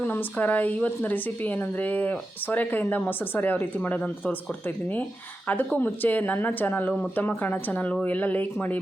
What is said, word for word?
ನಮಸ್ಕಾರ. ಇವತ್ತಿನ ರೆಸಿಪಿ ಏನಂದರೆ ಸೋರೆಕಾಯಿಂದ ಮೊಸರು ಸಾರು ಯಾವ ರೀತಿ ಮಾಡೋದಂತ ತೋರಿಸ್ಕೊಡ್ತಾ ಇದ್ದೀನಿ. ಅದಕ್ಕೂ ಮುಂಚೆ ನನ್ನ ಚಾನಲು ಮುತ್ತಮ್ಮ ಕನ್ನಡ ಚಾನಲು ಎಲ್ಲ ಲೈಕ್ ಮಾಡಿ